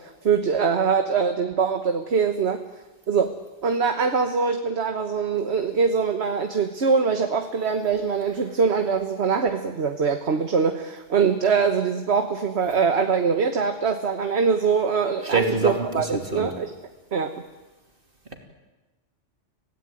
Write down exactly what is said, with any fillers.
fühlt, äh, hört äh, den Bauch, ob das okay ist, ne? So, und da einfach so, ich bin da einfach so, äh, gehe so mit meiner Intuition, weil ich habe oft gelernt, wenn ich meine Intuition einfach so vernachlässigt, ich habe gesagt, so, ja komm, bitte schon, ne? Und äh, so dieses Bauchgefühl äh, einfach ignoriert habe, dass dann am Ende so... Äh, Stell die Sachen ein bisschen zu. Ne? Ich, ja.